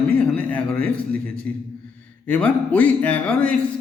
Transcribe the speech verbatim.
আমি এখানে এগারো এক্স লিখেছি। এবার ওই এগারো এক্স